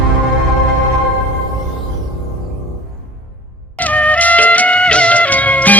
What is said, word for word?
(no speech)